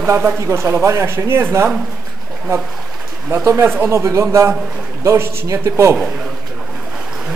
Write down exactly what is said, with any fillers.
Na takich oszalowaniach się nie znam, natomiast ono wygląda dość nietypowo.